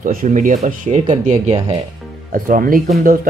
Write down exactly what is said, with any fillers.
Social media पर share कर दिया गया है। अस्सलाम वालेकुम दोस्तों।